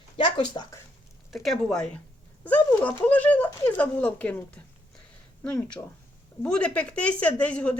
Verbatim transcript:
Якось так. Таке буває. Забула, положила і забула вкинути. Ну нічого. Буде пектися десь годин.